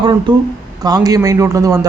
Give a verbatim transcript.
அப்புறம் two Kangeyam main ரோட்லேருந்து வந்தால்